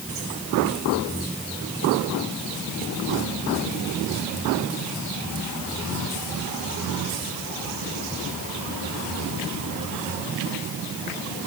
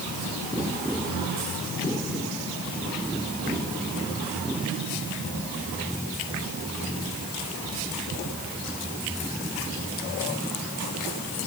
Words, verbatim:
(no speech)